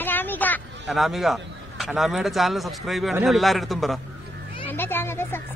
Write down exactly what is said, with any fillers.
അനാമിക അനാമികയുടെ channel subscribe ചെയ്യണമെന്ന് എല്ലാവരുടെ അടുത്തും പറ.